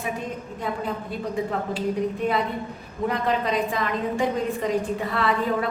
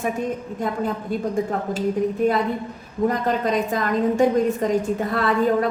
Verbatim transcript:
साठी इथे आपण ही पद्धत वापरली. तर इथे आधी गुणाकार करायचा आणि नंतर बेरीज करायची. तर हा आधी एवढा